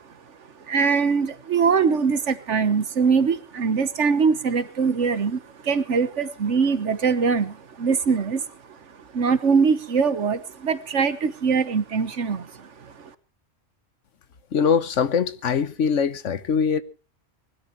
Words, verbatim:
And we all do this at times. So maybe understanding selective hearing can help us be better learn listeners, not only hear words but try to hear intention also. You know, sometimes I feel like selective hearing